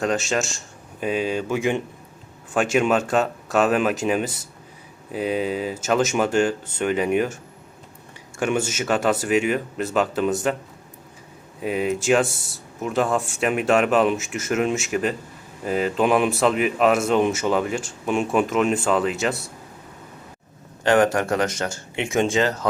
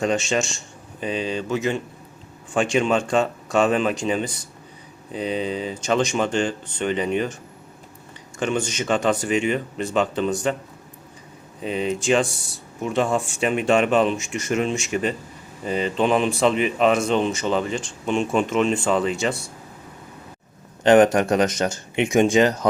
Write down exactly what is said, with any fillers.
Arkadaşlar e, bugün fakir marka kahve makinemiz e, çalışmadığı söyleniyor. Kırmızı ışık hatası veriyor biz baktığımızda. E, cihaz burada hafiften bir darbe almış, düşürülmüş gibi. E, donanımsal bir arıza olmuş olabilir. Bunun kontrolünü sağlayacağız. Evet arkadaşlar, ilk önce